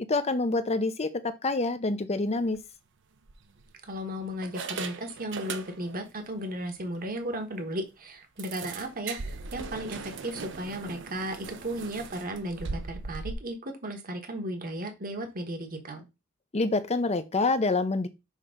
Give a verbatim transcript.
Itu akan membuat tradisi tetap kaya dan juga dinamis. Kalau mau mengajak komunitas yang belum terlibat atau generasi muda yang kurang peduli, pendekatan apa ya yang paling efektif supaya mereka itu punya peran dan juga tertarik ikut melestarikan budaya lewat media digital? Libatkan mereka dalam mendik